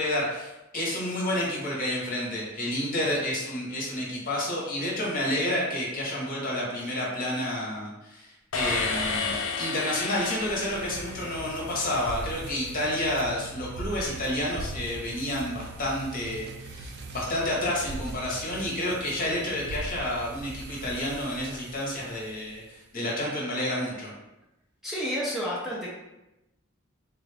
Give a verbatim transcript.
Es un muy buen equipo el que hay enfrente. El Inter es un, es un equipazo y de hecho me alegra que, que hayan vuelto a la primera plana eh, internacional. Siento que es algo que hace mucho no, no pasaba. Creo que Italia, los clubes italianos eh, venían bastante, bastante atrás en comparación, y creo que ya el hecho de que haya un equipo italiano en esas instancias de, de la Champions me alegra mucho. Sí, hace bastante.